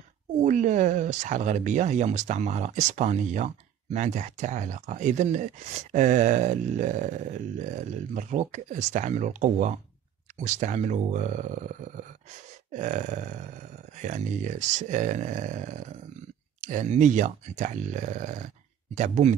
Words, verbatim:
والصحراء الغربية هي مستعمرة إسبانية ما عندها حتى علاقة. إذن المروك استعملوا القوة واستعملوا يعني النية نتاع نتاع بوم